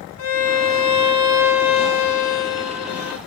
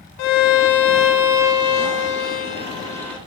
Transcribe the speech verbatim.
(no speech)